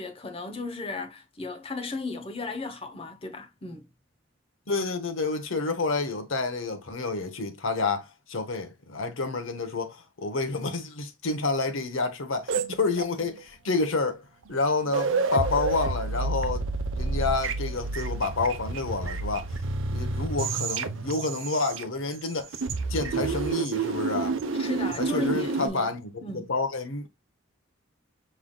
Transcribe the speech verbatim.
可能就是有他的生意也会越来越好嘛，对吧？嗯。对对对对，我确实后来有带那个朋友也去他家消费，还专门儿跟他说我为什么经常来这一家吃饭，就是因为这个事儿。然后呢，把包忘了，然后人家这个最后把包还给我了，是吧？你如果可能有可能的话，有的人真的见财生意，是不是啊？是的，他确就是你实他把你你的这个嗯。包给